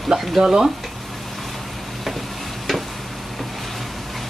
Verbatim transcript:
dhexgalo